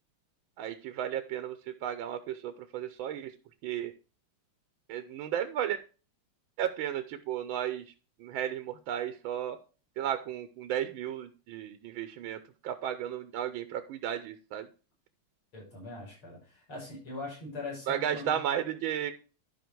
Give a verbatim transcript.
Aí que vale a pena você pagar uma pessoa pra fazer só isso, porque é, não deve valer a pena, tipo, nós, réis mortais, só, sei lá, com, com dez mil de, de investimento, ficar pagando alguém pra cuidar disso, sabe? Eu também acho, cara. Assim, eu acho Vai interessante gastar quando. mais do que.